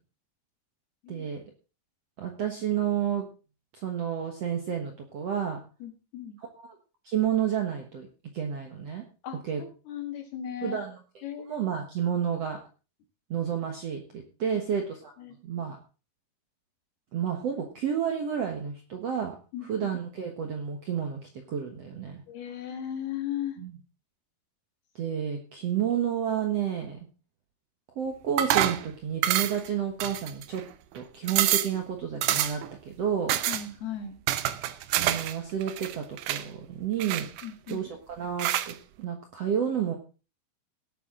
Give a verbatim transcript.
で、私のその先生のとこは、うんうん、着物じゃないといけないのね。あ、お稽古そうなんですね。普段の稽古もまあ着物が望ましいって言って、生徒さんのまあ、まあほぼきゅう割ぐらいの人が普段の稽古でもお着物着てくるんだよね。えー、で、着物はね、高校生の時に友達のお母さんにちょっと基本的なことだけ習ったけど、はいはい、忘れてたところにどうしようかなって、なんか通うのも